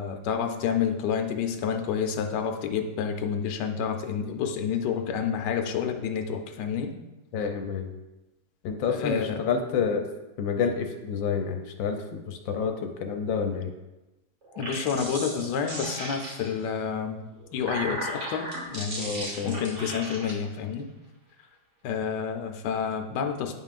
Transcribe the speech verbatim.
تعرف تعمل client base كمان كويسة، تعرف تجيب recommendation، تعرف إن بُص الnetwork أهم حاجة في شغلك دي الnetwork فاهمني؟ فاهم أيوه. أنت أصلًا آآ اشتغلت في مجال إيه في الdesign يعني اشتغلت في البوسترات والكلام ده والّا إيه؟ بُص هو أنا product design بس أنا في ال يو آي يو إكس أكتر، يعني آه فاهم. ممكن تسعين في المِيّة فاهمني؟ آآ فباعمل تص